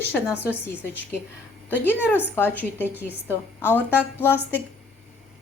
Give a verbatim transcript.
більше на сосисочки, тоді не розкачуйте тісто. А отак пластик